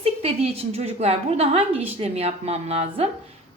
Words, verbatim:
Eksik dediği için çocuklar burada hangi işlemi yapmam lazım?